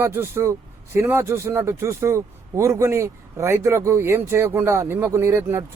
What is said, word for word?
చూస్తూ సినిమా చూస్తున్నట్టు చూస్తూ ఊరుకుని రైతులకు ఏం చేయకుండా నిమ్మకు నీరెత్తినట్టు